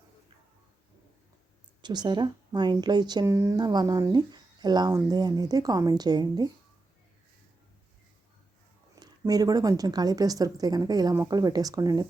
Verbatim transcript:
చూసారా మా ఇంట్లో ఈ చిన్న వనాన్ని ఎలా ఉంది అనేది కామెంట్ చేయండి. మీరు కూడా కొంచెం ఖాళీ ప్లేస్ దొరికితే కనుక ఇలా మొక్కలు పెట్టేసుకోండి.